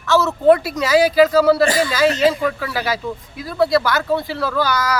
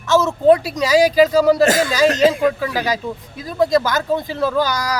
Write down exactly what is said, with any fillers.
ಅವರು ಕೋರ್ಟಿಗೆ ನ್ಯಾಯ ಕೇಳ್ಕೊಂಬಂದವ್ರಿಗೆ ನ್ಯಾಯ ಏನು ಕೊಟ್ಕೊಂಡಾಗಾಯ್ತು? ಇದ್ರ ಬಗ್ಗೆ ಬಾರ್ ಕೌನ್ಸಿಲ್ನವರು